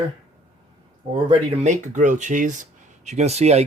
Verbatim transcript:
We're ready to make a grilled cheese. As you can see, I